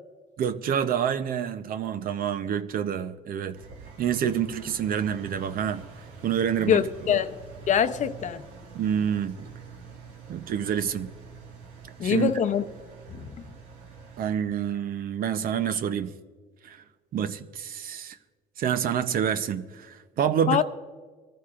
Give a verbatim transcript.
Gökçeada aynen. Tamam tamam Gökçeada. Evet. En sevdiğim Türk isimlerinden bir de bak ha. Bunu öğrenirim artık. Gökçe. Gerçekten. Hmm, Gökçe güzel isim. İyi Şimdi bakalım. ben, ben sana ne sorayım? Basit. Sen sanat seversin. Pablo Picasso.